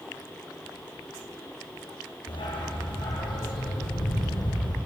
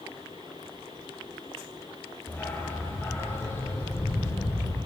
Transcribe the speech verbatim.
(no speech)